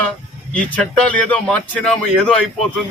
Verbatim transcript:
ఈ చట్టాలు ఏదో మార్చినాము ఏదో అయిపోతుంది